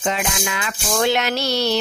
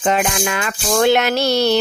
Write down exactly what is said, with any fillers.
કડાના ફૂલની